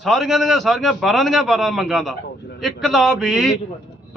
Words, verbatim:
ਸਾਰੀਆਂ ਦੀਆਂ ਸਾਰੀਆਂ ਬਾਰਾਂ ਦੀਆਂ ਬਾਰਾਂ ਮੰਗਾਂ ਦਾ ਇੱਕ ਦਾ ਵੀ